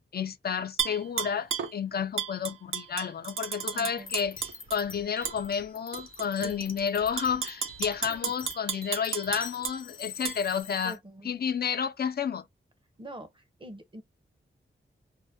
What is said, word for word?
estar segura en caso pueda ocurrir algo, ¿no? Porque tú sabes que con dinero comemos, con dinero viajamos, con dinero ayudamos, etcétera. O sea, uh-huh. sin dinero, ¿qué hacemos? No, y